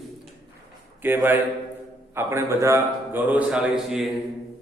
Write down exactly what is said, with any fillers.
કે ભાઈ આપણે બધા ગૌરવશાળી છીએ